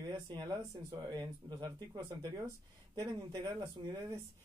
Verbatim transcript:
actividades señaladas en, su, en los artículos anteriores deben integrar las unidades